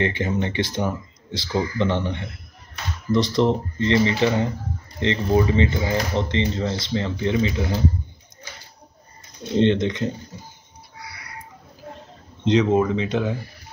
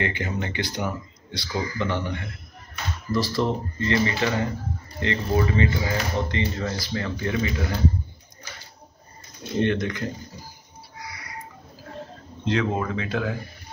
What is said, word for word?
कि हमने किस तरह इसको बनाना है। दोस्तों ये मीटर हैं, एक वोल्ट मीटर है और तीन जो है इसमें एम्पियर मीटर हैं। ये देखें, ये वोल्ट मीटर है